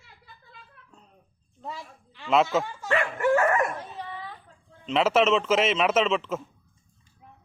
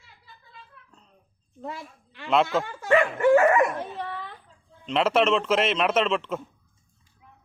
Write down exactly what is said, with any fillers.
లాక్కో మెడతాడు పట్టుకోరే మెడతాడు పట్టుకో